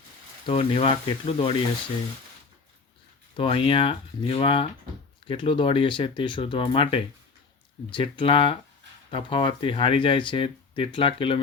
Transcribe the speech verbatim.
તો નિવા કેટલું દોડી હશે? તો અહીંયા નિવા કેટલું દોડી હશે તે શોધવા માટે જેટલા તફાવતથી હારી જાય છે તેટલા કિલોમીટર